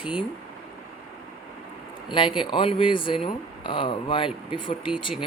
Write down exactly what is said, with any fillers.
theme. Like I always, you know, uh, while before teaching